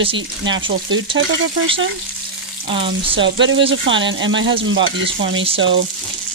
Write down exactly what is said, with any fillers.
just eat natural food type of a person. Um, so, but it was a fun, and, and my husband bought these for me, so